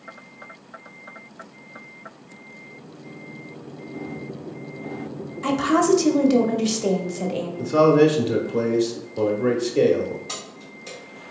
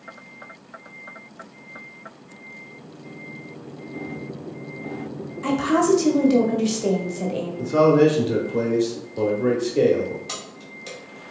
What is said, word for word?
I positively don't understand, said Anne. Consolidation took place on a great scale.